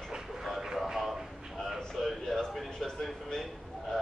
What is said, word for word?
Uh, so yeah, that's been interesting for me.